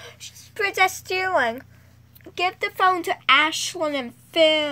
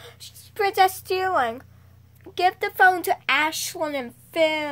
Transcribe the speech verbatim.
Princess Sterling, give the phone to Ashlyn and Phil.